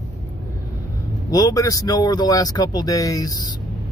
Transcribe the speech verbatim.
A little bit of snow over the last couple days.